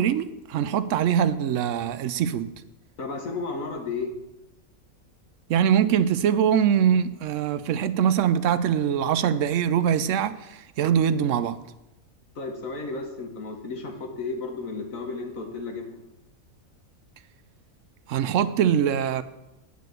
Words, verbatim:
ريمي هنحط عليها السي فود. طب هسيبهم على النار قد ايه؟ يعني ممكن تسيبهم في الحته مثلا بتاعه العشر دقايق ربع ساعه ياخدوا يدوا مع بعض. طيب ثواني بس، انت ما قلتليش هنحط ايه برضو من التوابل اللي انت قلت لي اجيبها؟ هنحط